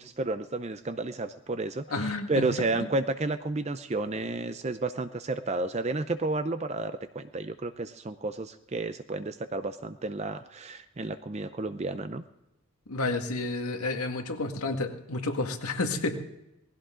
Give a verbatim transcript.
peruanos también escandalizarse por eso, pero se dan cuenta que la combinación es, es bastante acertada, o sea, tienes que probarlo para darte cuenta y yo creo que esas son cosas que se pueden destacar bastante en la, en la comida colombiana, ¿no? Vaya, sí, es, es mucho constante, mucho contraste.